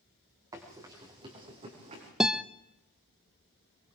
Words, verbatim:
(no speech)